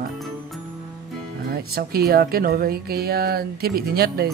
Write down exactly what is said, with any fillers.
Đấy, sau khi uh, kết nối với cái uh, thiết bị thứ nhất đây